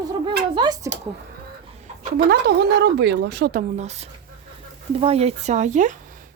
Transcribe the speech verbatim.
Зробила застібку, щоб вона того не робила. Що там у нас? Два яйця є.